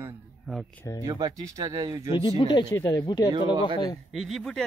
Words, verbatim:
Okay. Io Battista de io John Cena. E di bute c'è, bute alla